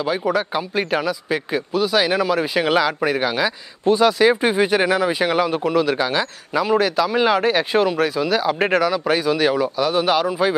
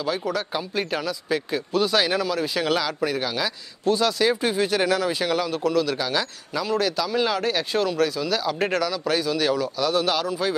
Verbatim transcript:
பைக்கோட கம்ப்ளீட்டான ஸ்பெக் புதுசாக என்னென்ன மாதிரி விஷயங்கள்லாம் ஆட் பண்ணியிருக்காங்க, புதுசாக சேஃப்டி ஃபியூச்சர் என்னென்ன விஷயங்கள்லாம் வந்து கொண்டு வந்திருக்காங்க, நம்மளுடைய தமிழ்நாடு எக்ஸ் ஷோரூம் ப்ரைஸ் வந்து அப்டேட்டடான ப்ரைஸ் வந்து எவ்வளோ, அதாவது வந்து ஆர் ஒன் ஃபைவ்